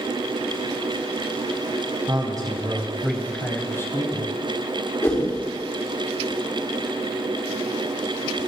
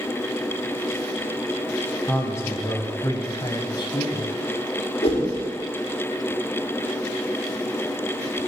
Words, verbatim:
Harvest of Rock Creek Trail School.